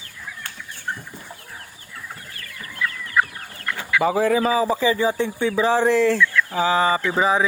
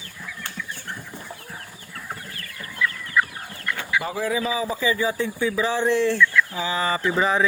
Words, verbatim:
Bago rin mga kabakyard yung ating February, uh, February